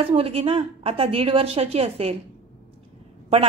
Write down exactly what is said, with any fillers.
मुलगी ना आता दीड वर्षाची असेल, पण